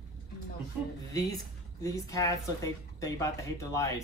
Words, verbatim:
No. These these cats look they they about to hate their lives.